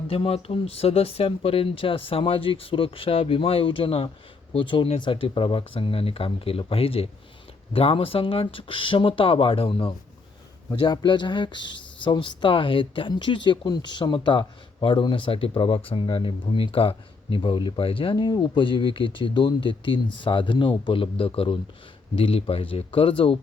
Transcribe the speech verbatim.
माध्यमातून सदस्यांपर्यंतच्या सामाजिक सुरक्षा विमा योजना पोहोचवण्यासाठी प्रभाग संघाने काम केलं पाहिजे. ग्रामसंघांची क्षमता वाढवणं म्हणजे आपल्या ज्या संस्था आहेत त्यांचीच एकूण क्षमता वाढवण्यासाठी प्रभाग संघाने भूमिका निभावली पाहिजे आणि उपजीविकेची दोन ते तीन साधनं उपलब्ध करून दिली पाहिजे. कर्ज उप